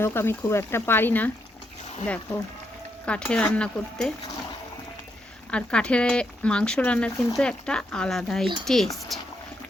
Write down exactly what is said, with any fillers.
হোক আমি খুব একটা পারি না দেখো কাঠে রান্না করতে। আর কাঠের মাংস রান্নার কিন্তু একটা আলাদাই টেস্ট,